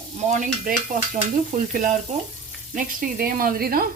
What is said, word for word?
Morning breakfast வந்து ஃபுல்ஃபில்லாக இருக்கும். Next இதே மாதிரி தான்